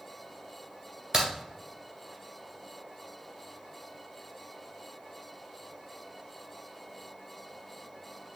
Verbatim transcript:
(no speech)